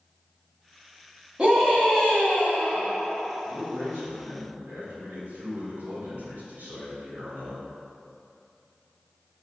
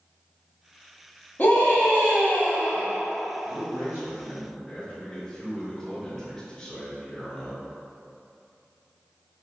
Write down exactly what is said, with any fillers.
We'll race again after we get through with the club entries decided here on out.